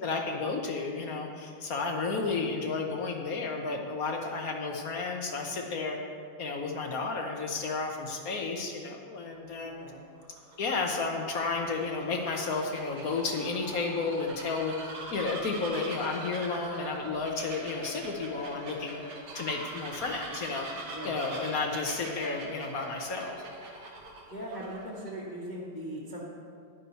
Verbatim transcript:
that I can go to, you know? So I really enjoy going there, but a lot of I have no friends, so I sit there, you know, with my daughter and just stare off in space, you know? And, um, yeah, so I'm trying to, you know, make myself, you know, go to any table and tell, you know, people that, you know, I'm here alone and I would love to, you know, sit with you all. I'm looking to make more friends, you know, you know, and not just sit there, you know, by myself. Yeah, have you considered using the some